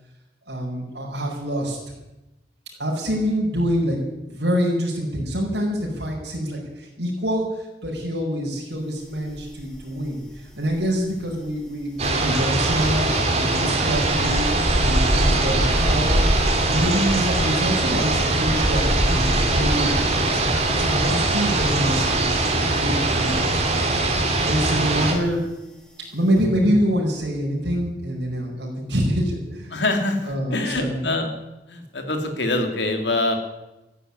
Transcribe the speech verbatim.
um, uh, have lost. I've seen him doing like very interesting things. Sometimes the fight seems like equal, but he always he always managed to, to win. And I guess it's because we we we but maybe maybe you want to say anything, and then I'll, I'll engage it. Um, so, No, that's okay. That's okay. But